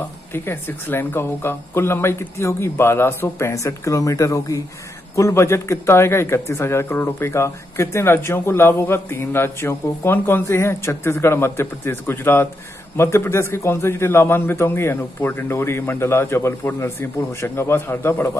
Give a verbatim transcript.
ठीक है, six lane का होगा। कुल लंबाई कितनी होगी, बारह सौ पैंसठ किलोमीटर होगी। कुल बजट कितना आएगा, इकतीस हजार करोड़ रुपए का। कितने राज्यों को लाभ होगा, तीन राज्यों को। कौन कौन से हैं, छत्तीसगढ़, मध्य प्रदेश, गुजरात। मध्य प्रदेश के कौन से जिले लाभान्वित होंगे, अनूपपुर, डिंडोरी, मंडला, जबलपुर, नरसिंहपुर, होशंगाबाद, हरदा, बड़वानी।